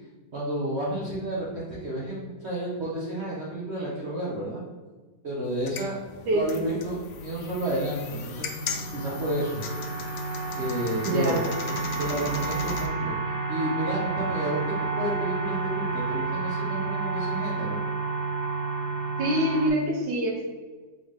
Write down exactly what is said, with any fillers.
Cuando vas al cine de repente que ves que mucha gente, vos decís, ah, esta película la quiero ver, ¿verdad? Pero de esa no Sí, habéis visto ni un solo adelanto, entonces quizás por eso. Eh, pero ya. te la recomiendo mucho. Y mira, Tami, ¿a vos qué tipo de películas te gustan? ¿Te gustan así más o menos de ese género? Sí, mira que sí.